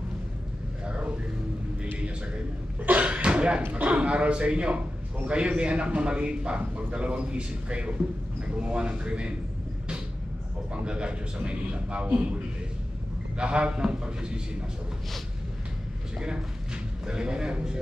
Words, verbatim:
Kaya yung bili niya sa ganyan. Ayan, magandang aral sa inyo. Kung kayo may anak na maliit pa, magdalawang isip kayo na gumawa ng krimen o panggagadyo sa Maynila, bawang bulite. Lahat ng pagsisisi nasa ulo. Sige na, dali ka na.